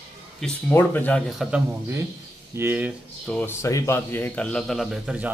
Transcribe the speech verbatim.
किस मोड़ पे जाके ख़त्म होंगे, ये तो सही बात यह है कि अल्लाह ताला बेहतर जान